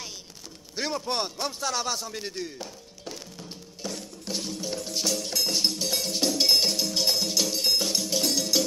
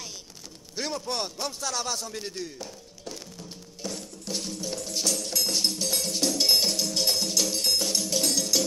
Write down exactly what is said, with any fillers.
Primo ponto, vamos saravá São Benedito.